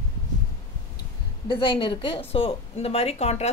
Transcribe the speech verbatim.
Design இருக்குது. So இந்த மாதிரி கான்ட்ராஸ்ட்